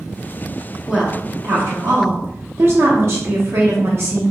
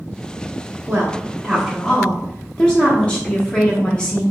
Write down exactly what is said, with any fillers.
Well, after all, there's not much to be afraid of, Mycene.